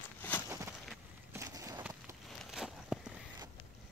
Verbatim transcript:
(no speech)